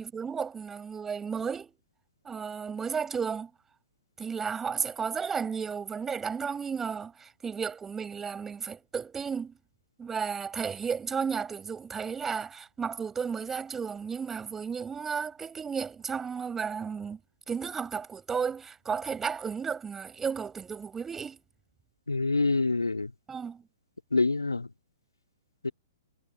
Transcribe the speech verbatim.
với một người mới ờ, mới ra trường thì là họ sẽ có rất là nhiều vấn đề đắn đo nghi ngờ, thì việc của mình là mình phải tự tin và thể hiện cho nhà tuyển dụng thấy là mặc dù tôi mới ra trường nhưng mà với những ờ, cái kinh nghiệm trong và kiến thức học tập của tôi có thể đáp ứng được ờ, yêu cầu tuyển dụng của quý vị. Ừm, Ừ. lý ha.